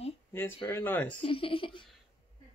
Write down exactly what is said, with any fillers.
It's very nice.